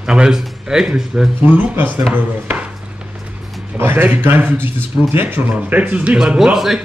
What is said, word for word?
Aber ist echt nicht schlecht. Von Lukas, der Burger. Aber Alter, wie geil fühlt sich das Brot jetzt schon an? Denkst du es nicht? Das Brot ist echt